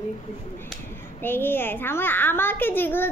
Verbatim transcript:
দেখি গাইস, আমি আমাকে যেগুলো